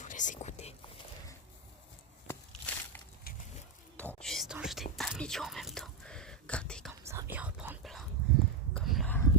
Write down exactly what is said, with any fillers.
Je vous laisse écouter. Trop juste en jeter un million en même temps. Gratter comme ça et en reprendre plein. Comme là.